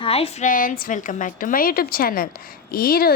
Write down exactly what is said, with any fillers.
Hi friends, welcome back to my YouTube channel. ఈరోజు